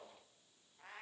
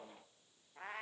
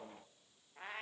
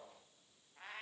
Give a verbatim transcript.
(no speech)